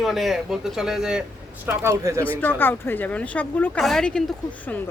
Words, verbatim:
মানে বলতে চলে যে স্টক আউট হয়ে যাবে, স্টক আউট হয়ে যাবে। মানে সবগুলো কালারই কিন্তু খুব সুন্দর।